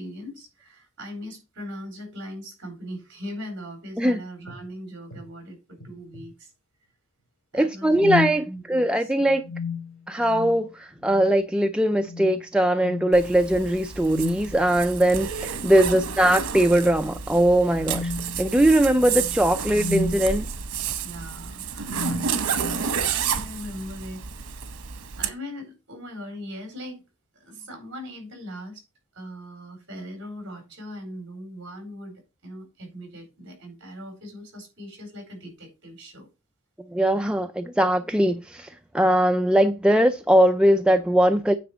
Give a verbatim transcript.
experience. I mispronounced a client's company name, and the office had a running joke about it for two weeks. That It's was funny, like uh, I hilarious. think like how uh, like little mistakes turn into like legendary stories, and then there's the snack table drama. Oh my gosh! Like, do you remember the chocolate incident? Yeah, I remember it. I mean, oh my god, yes, like someone ate the last uh, Ferrero Rocher and no one would, you know, admit it. The entire office was suspicious like a detective show. Yeah, exactly. Um, like there's always that one colleague